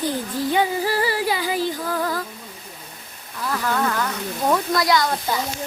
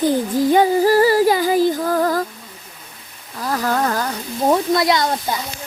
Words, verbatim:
जियल जाई हो। आहा बहुत मजा आवता।